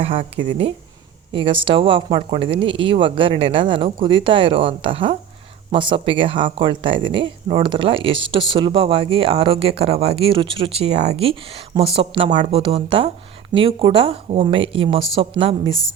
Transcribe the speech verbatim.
ಹಾಕಿದ್ದೀನಿ. ಈಗ stove off ಮಾಡ್ಕೊಂಡಿದ್ದೀನಿ. ಈ ಒಗ್ಗರಣೆನ ನಾನು ಕುದೀತಾ ಇರುವಂತಹ ಮೊಸಪ್ಪಿಗೆ ಹಾಕ್ಕೊಳ್ತಾ ಇದ್ದೀನಿ. ನೋಡಿದ್ರಲ್ಲ ಎಷ್ಟು ಸುಲಭವಾಗಿ ಆರೋಗ್ಯಕರವಾಗಿ ರುಚಿ ರುಚಿಯಾಗಿ ಮೊಸಪ್ಪನ್ನ ಮಾಡ್ಬೋದು ಅಂತ. ನೀವು ಕೂಡ ಒಮ್ಮೆ ಈ ಮೊಸಪ್ಪನ್ನ ಮಿಸ್